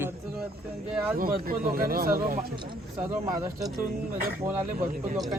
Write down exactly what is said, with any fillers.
म्हणजे आज भरपूर लोकांनी सर्व सर्व महाराष्ट्रातून म्हणजे फोन आले, भरपूर लोकांनी